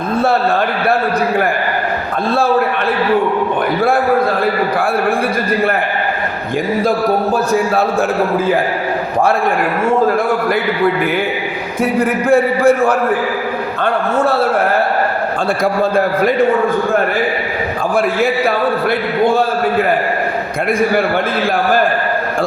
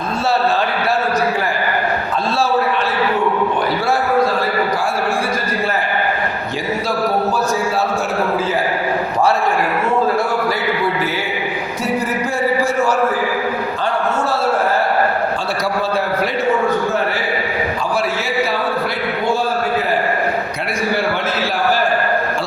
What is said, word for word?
அல்லாஹ் நாடிட்டான்னு வச்சுங்களேன், அல்லாஹ்வுடைய அழைப்பு இப்ராஹிம் அழைப்பு காதில் விழுந்துச்சு வச்சுங்களேன், எந்த கொம்பை சேர்ந்தாலும் தடுக்க முடியாது. பாருங்களேன், மூணு தடவை ஃப்ளைட்டு போயிட்டு திருப்பி ரிப்பேர் ரிப்பேர்னு வருது. ஆனால் மூணாவது தடவை அந்த கப் அந்த ஃப்ளைட்டு ஓடுற சொல்கிறாரு, அவர் ஏற்காமல் ஃப்ளைட்டு போகாது அப்படிங்கிறார். கடைசி வேறு வழி இல்லாமல்